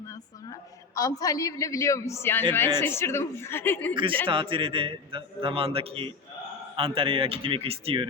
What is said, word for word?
ondan sonra. Antalya'yı bile biliyormuş yani evet. Ben şaşırdım. Kış tatili de zamandaki Antalya'ya gitmek istiyorum.